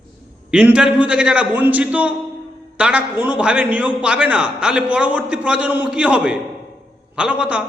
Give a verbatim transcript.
Interview থেকে যারা বঞ্চিত তারা কোনোভাবে নিয়োগ পাবে না, তাহলে পরবর্তী প্রজন্ম কি হবে? ভালো কথা।